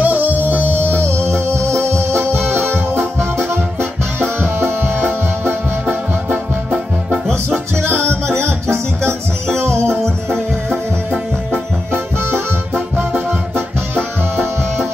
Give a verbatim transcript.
Con sus chinas, mariachis y canciones.